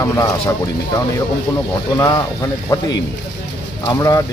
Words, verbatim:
আমরা আশা করিনি, কারণ এরকম কোনো ঘটনা ওখানে ঘটেইনি। আমরা